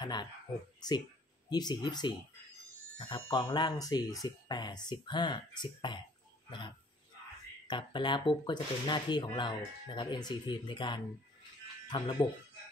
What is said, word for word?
ขนาดหกสิบ ยี่สิบสี่ ยี่สิบสี่นะครับกองล่างสี่ สิบแปด สิบห้า สิบแปดนะครับกลับไปแล้วปุ๊บก็จะเป็นหน้าที่ของเรานะครับ เอ็น ซี ทีมในการทำระบบ